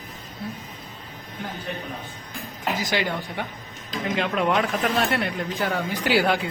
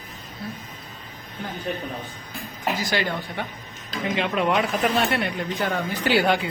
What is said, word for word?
બીજી સાઈડ આવશે કા, કેમ કે આપણા વાળ ખતરનાક છે ને એટલે બિચારા મિસ્ત્રી થાકી